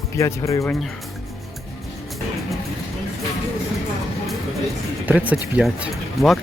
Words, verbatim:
п'ять гривень. тридцять п'ять.